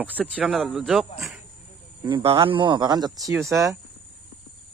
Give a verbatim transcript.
Sik chiram na jok. Ini bagan mo, bagan jat chiu sa.